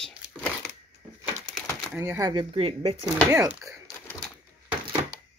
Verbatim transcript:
yogurt. And you have your Great Betty milk.